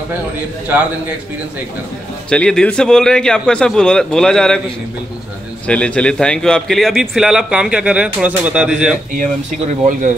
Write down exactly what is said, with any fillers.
और ये चार दिन का एक्सपीरियंस एक तरफ। चलिए, दिल से बोल रहे हैं कि आपको ऐसा बोला, बोला जा रहा है कुछ? नहीं, बिल्कुल सर। चलिए चलिए, थैंक यू आपके लिए। अभी फिलहाल आप काम क्या कर रहे हैं, थोड़ा सा बता दीजिए आप। ई एम एम सी को रिवॉल्व कर